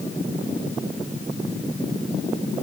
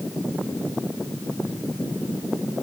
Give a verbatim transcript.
(no speech)